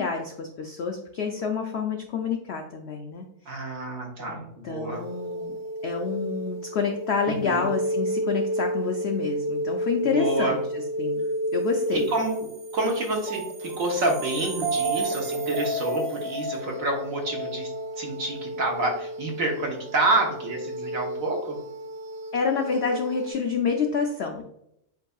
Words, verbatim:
familiares com as pessoas, porque isso é uma forma de comunicar também, né. Ah, tá, boa. Então, é um desconectar legal, Uhum. assim, se conectar com você mesmo. Então foi Boa. interessante, assim, eu E gostei. como como que você ficou sabendo disso, se interessou por isso, foi por algum motivo de sentir que estava hiperconectado, queria se desligar um pouco? Era na verdade um retiro de meditação.